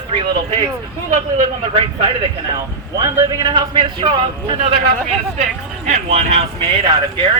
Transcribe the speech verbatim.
Three little pigs, who luckily live on the right side of the canal. One living in a house made of straw, another house made of sticks, and one house made out of guaranteed